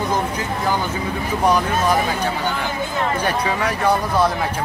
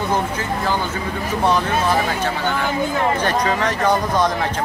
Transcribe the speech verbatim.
Odur ki, yalnız ümidimizi bağlayırıq ali məhkəmələrə. Bizə kömək yalnız ali məhkəmələrə.